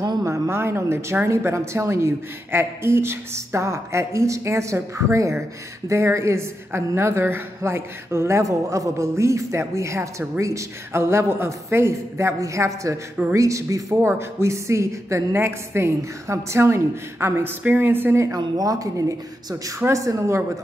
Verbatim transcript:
on my mind on the journey, but I'm telling you, at each stop, at each answered prayer, there is another like level of a belief that we have to reach, a level of faith that we have to reach before we see the next thing. I'm telling you, I'm experiencing it. I'm walking in it. So trust in the Lord with